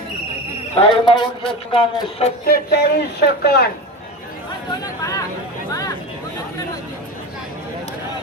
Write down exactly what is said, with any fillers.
time out घेतल्याने सत्तेचाळीस second